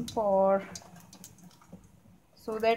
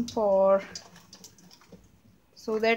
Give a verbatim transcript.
for so that